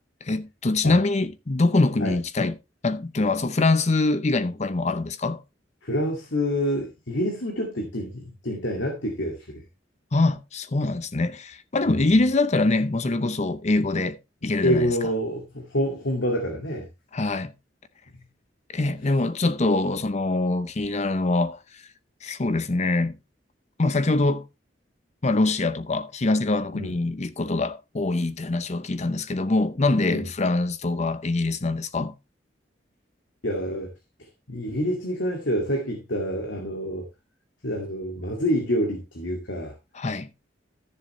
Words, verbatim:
えっと、ちなみに、どこの国に行はい。きたい、あ、というのは、そう、フランス以外に他にもあるんですか？フランス、イギリスもちょっと行ってみ、行ってみたいなっていう気がする。ああ、そうなんですね。まあでも、イギリスだったらね、もうそれこそ英語でいけるじゃ英語ないですか。のほ本場だからね。はい。え、でも、ちょっと、その、気になるのは、そうですね。まあ、先ほど、まあ、ロシアとか東側の国うん。に行くことが多いという話を聞いたんですけども、なんでうん。フランスとかイギリスなんですか？いや、イギリスに関してはさっき言った、あの、あの、まずい料理っていうか、はい。